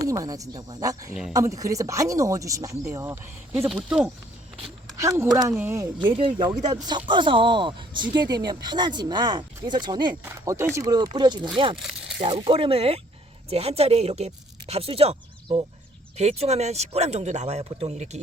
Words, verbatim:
수분이 많아진다고 하나? 네. 아무튼 그래서 많이 넣어주시면 안 돼요. 그래서 보통 한 고랑에 얘를 여기다 섞어서 주게 되면 편하지만, 그래서 저는 어떤 식으로 뿌려주냐면, 자, 웃거름을 이제 한 차례 이렇게 밥수죠? 뭐 대충 하면 십 그램 정도 나와요. 보통 이렇게